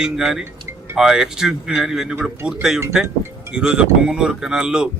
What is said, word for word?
కానీ ఆ ఎక్స్టెన్షన్ కానీ ఇవన్నీ కూడా పూర్తయి ఉంటే ఈరోజు పొంగనూరు కెనాల్లో